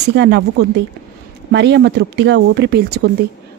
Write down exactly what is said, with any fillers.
సిగా నవ్వుకుంది. మరియమ్మ తృప్తిగా ఊపిరి పీల్చుకుంది.